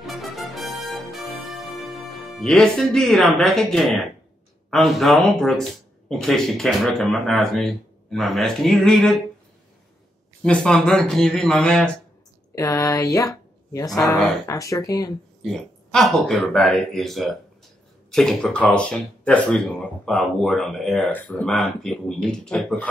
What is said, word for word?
Yes, indeed, I'm back again. I'm Donald Brooks, in case you can't recognize me in my mask. Can you read it? Miss Von Burton, can you read my mask? Uh, yeah. Yes, I, right. I sure can. Yeah. I hope everybody is uh, taking precaution. That's the reason why I wore it on the air, to remind people we need to take precaution.